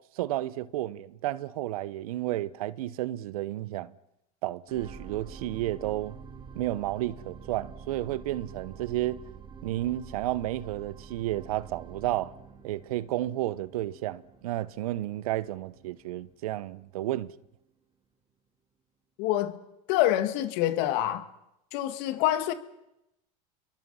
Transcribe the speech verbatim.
受到一些豁免，但是后来也因为台币升值的影响，导致许多企业都没有毛利可赚，所以会变成这些您想要媒合的企业，它找不到也可以供货的对象。那请问您该怎么解决这样的问题？我个人是觉得啊，就是关税